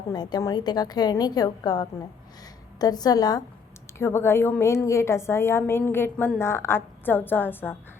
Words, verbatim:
नाही, त्यामुळे इथे का खेळणी खेळूक नाही. तर चला ह्यो बघा ह्यो मेन गेट असा, ह्या मेन गेटमधनं आत जावचा असा.